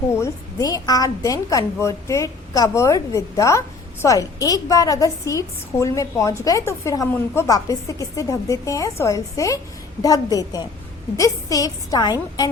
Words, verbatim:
holes, they are then converted covered with the soil. एक बार अगर seeds hole में पहुंच गए तो फिर हम उनको वापस से किससे ढक देते हैं, soil से ढक देते हैं. This saves time and